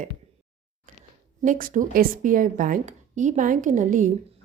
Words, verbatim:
Next S B I bank. ಈ ಬ್ಯಾಂಕಿನಲ್ಲಿ